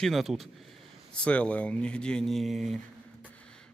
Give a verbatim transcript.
Машина тут целая, он нигде не